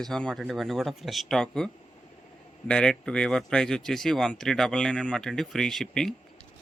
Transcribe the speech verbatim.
అనమాట అండి. ఇవన్నీ కూడా fresh stock. Direct waiver price వచ్చేసి వన్ త్రీ డబల్ నైన్ అనమాట అండి, ఫ్రీ షిప్పింగ్.